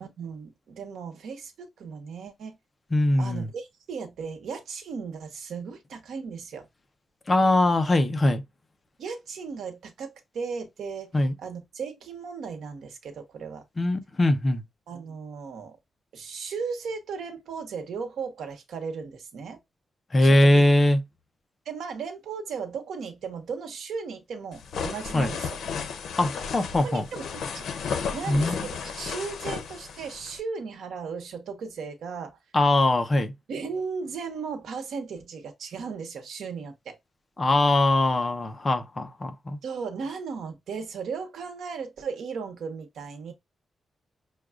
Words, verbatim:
うん、でも、Facebook もね、うあの、ベん。イエリアって家賃がすごい高いんですよ。ああ、はい、はい、家賃が高くて、で、はい。あの、税金問題なんですけど、これは。うん、ふんふん。あの、州税と連邦税両方から引かれるんですね。へ所得税。え、で、まあ、連邦税はどこに行っても、どの州に行っても同じはい。なんですよ。あ、ははは。どこに行っても同じ。なんですけど、州税として州に払う所得税がああー、はい。全然もうパーセンテージが違うんですよ、州によって。ああ、はははは。そう、なので、それを考えると、イーロン君みたいに